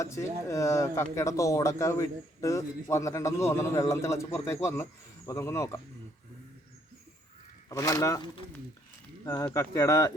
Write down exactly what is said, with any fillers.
കക്കയുടെ തോടൊക്കെ വിട്ട് വന്നിട്ടുണ്ടെന്ന് തോന്നുന്നു. വെള്ളം തിളച്ച് പുറത്തേക്ക് വന്ന്. അപ്പോൾ നമുക്ക് നോക്കാം. അപ്പം നല്ല കക്കയുടെ